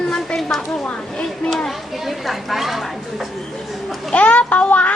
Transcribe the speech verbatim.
มันเป็นปลาสวายเอ๊ะไม่ใช่ที่สั่งปลาสวายซูชิเอ๊ะปลาหวาน